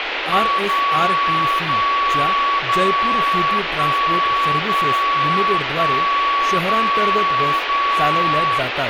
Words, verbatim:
आरएसआरटीसीच्या Jaipur city transport services लिमिटेडद्वारे शहरांतर्गत बस चालवल्या जातात.